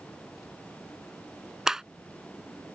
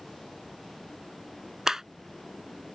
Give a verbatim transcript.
(no speech)